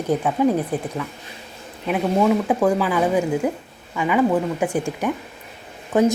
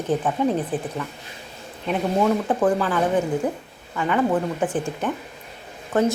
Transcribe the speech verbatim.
ஏற்றாப்புல நீங்கள் சேர்த்துக்கலாம். எனக்கு மூணு முட்டை போதுமான அளவு இருந்தது, அதனால் மூணு முட்டை சேர்த்துக்கிட்டேன். கொஞ்சம்